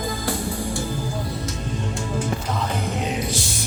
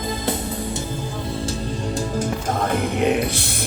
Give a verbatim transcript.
Ah, yes.